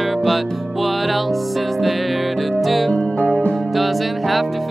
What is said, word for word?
but what else is there to do? Doesn't have to